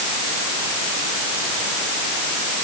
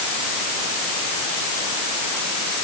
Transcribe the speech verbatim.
(no speech)